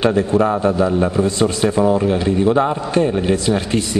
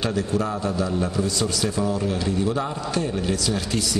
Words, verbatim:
È stata curata dal professor Stefano Orga, critico d'arte, la direzione artistica